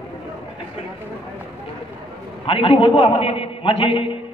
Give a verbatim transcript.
আরেকটু বলবো আমাদের মাঝে